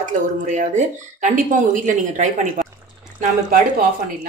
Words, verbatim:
வாரத்தில் ஒரு முறையாவது கண்டிப்பாக உங்கள் வீட்டில் நீங்கள் ட்ரை பண்ணி பாருங்க. நாம் இப்போ அடுப்பு ஆஃப் பண்ணிடலாம்.